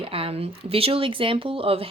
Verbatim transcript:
um, visual example of